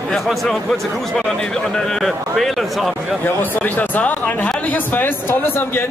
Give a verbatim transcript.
Ja, kannst du noch einen kurzen Gruß mal an, die, an den Wähler sagen? Ja? Ja, was soll ich da sagen? Ein herrliches Fest, tolles Ambiente.